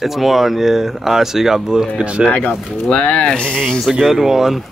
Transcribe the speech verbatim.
It's more on, yeah. Alright, so you got blue. Yeah, good shit. I got blessed. It's a good one.